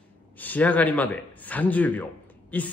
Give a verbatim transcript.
仕上がりまでさんじゅうびょう。一